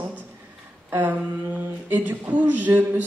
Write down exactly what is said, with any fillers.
Euh, et du coup, je me